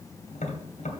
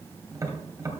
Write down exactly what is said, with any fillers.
(no speech)